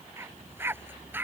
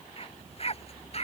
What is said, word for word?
(no speech)